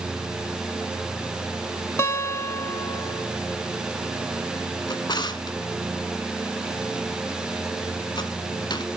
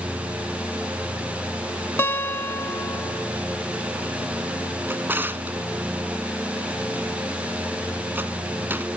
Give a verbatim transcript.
(no speech)